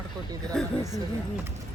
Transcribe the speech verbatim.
ಮಾಡ್ಕೊಟ್ಟಿದ್ದೀರಾ